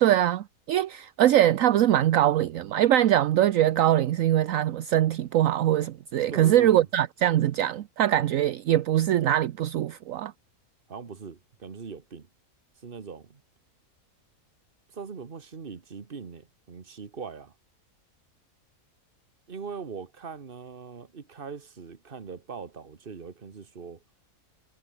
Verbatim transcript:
对啊，因为而且他不是蛮高龄的嘛，一般人讲我们都会觉得高龄是因为他什么身体不好或者什么之类，可是如果嗯，照你这样子讲，他感觉也不是哪里不舒服啊。好像不是，感觉是有病，是那种不知道是有没有心理疾病呢，很奇怪啊。因为我看呢，一开始看的报道，我记得有一篇是说，